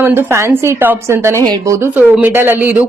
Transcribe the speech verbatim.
ಒಂದು fancy tops ಅಂತಾನೆ ಹೇಳ್ಬಹುದು. ಸೊ ಮಿಡಲ್ ಅಲ್ಲಿ ಇದು